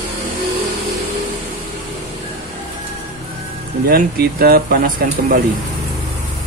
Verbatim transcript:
Kemudian kita panaskan kembali.